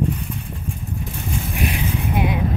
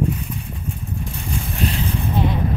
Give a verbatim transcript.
And